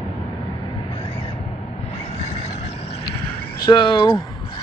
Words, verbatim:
So